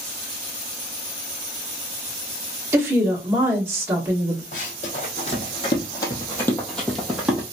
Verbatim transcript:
If you don't mind stopping the